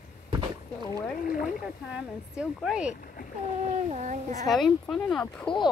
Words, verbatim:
So we're in winter time and still great. He's having fun in our pool.